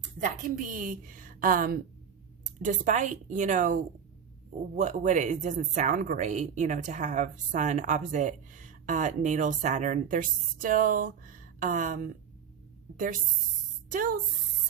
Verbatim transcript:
that can be, um, despite, you know, what, what it, it doesn't sound great, you know, to have Sun opposite uh, natal Saturn, there's still, um, there's still